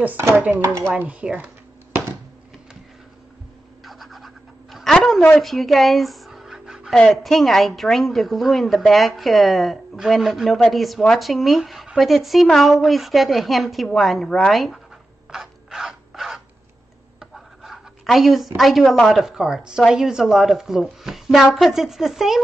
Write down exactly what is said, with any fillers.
Just start a new one here. I don't know if you guys uh, think I drink the glue in the back uh, when nobody's watching me, but it seems I always get a empty one, right? I use I do a lot of cards, so I use a lot of glue. Now, because it's the same